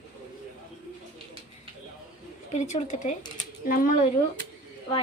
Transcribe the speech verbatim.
പിരിച്ചു കൊടുത്തിട്ട് നമ്മളൊരു